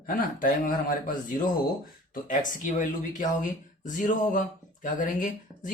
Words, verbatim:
है ना। टाइम अगर हमारे पास जीरो हो तो एक्स की वैल्यू भी क्या होगी, जीरो होगा। क्या करेंगे,